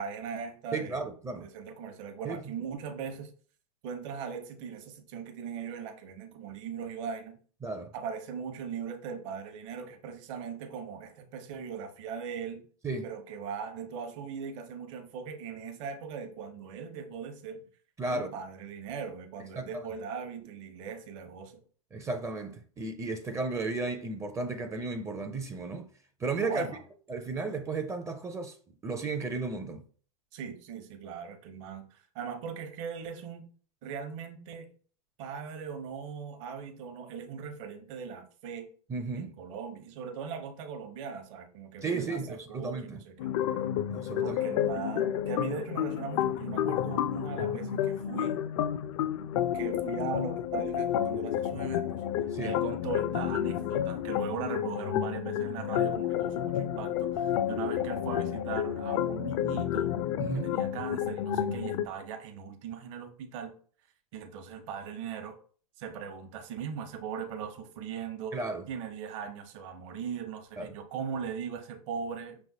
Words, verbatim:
cadena esta sí, de, claro, claro. de centros comerciales. Bueno, sí. aquí muchas veces tú entras al Éxito y en esa sección que tienen ellos en las que venden como libros y vainas, claro. aparece mucho el libro este del Padre Linero, que es precisamente como esta especie de biografía de él, sí. pero que va de toda su vida y que hace mucho enfoque en esa época de cuando él dejó de ser claro. el Padre Linero, de cuando él dejó el hábito y la iglesia y la cosa. Exactamente. Y, y este cambio de vida importante que ha tenido, importantísimo, ¿no? Pero mira bueno. que al, al final, después de tantas cosas, lo siguen queriendo un montón. Sí, sí, sí, claro. Es que el man, además porque es que él es un realmente padre o no, hábito o no, él es un referente de la fe uh-huh. en Colombia y sobre todo en la costa colombiana, ¿sabes? Como que sí, sí, absolutamente. No sé qué. absolutamente. Que, man, que a mí de hecho me resuena mucho porque yo me acuerdo una de las veces que fui, que fui a los predicadores cuando él hacía sus eventos, sí. él contó esta anécdota que luego la reprodujeron varias veces en la radio, como que causó mucho impacto, de una vez que él fue a visitar a un niñito que tenía cáncer y no sé qué, y estaba ya en últimas en el hospital. Y entonces el Padre Linero se pregunta a sí mismo, ese pobre pelado sufriendo, claro. tiene diez años, se va a morir, no sé claro. qué. Yo, ¿cómo le digo a ese pobre